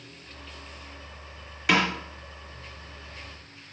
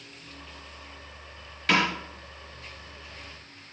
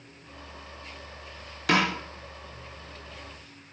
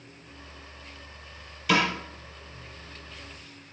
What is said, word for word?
(no speech)